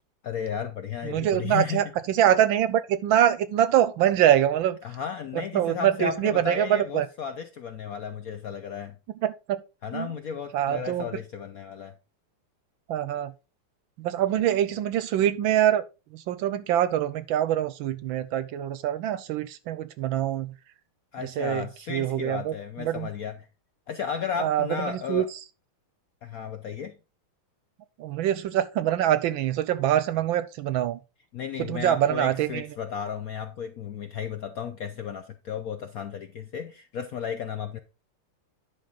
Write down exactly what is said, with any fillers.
अरे यार बढ़िया, ये भी मुझे उतना बढ़िया अच्छा है। अच्छे से आता नहीं है, बट इतना इतना तो बन जाएगा हाँ, नहीं मतलब जिस उतना हिसाब से टेस्ट आपने नहीं बताया बनेगा ये बहुत पर स्वादिष्ट बनने वाला है, मुझे ऐसा लग रहा है है ना, मुझे बहुत लग हाँ रहा है तो फिर स्वादिष्ट बनने वाला है। हाँ हाँ। बस अब मुझे एक चीज, मुझे स्वीट में यार सोच रहा हूँ मैं क्या करूँ, मैं क्या बनाऊँ स्वीट में, ताकि थोड़ा सा ना स्वीट्स में कुछ बनाऊँ। जैसे अच्छा, खीर स्वीट्स हो की गया, बात बट है, मैं बट समझ गया। अच्छा, अगर आप बट ना मुझे स्वीट्स, अ, हाँ बताइए। मुझे सोचा बनाना आते नहीं है, सोचा बाहर से मंगाऊँ या खुद बनाऊँ। नहीं नहीं, खुद मैं मुझे आपको बनाना एक आते नहीं स्वीट्स है। बता रहा हूँ, मैं आपको एक मिठाई बताता हूँ कैसे बना सकते हो बहुत आसान तरीके से। रसमलाई का नाम आपने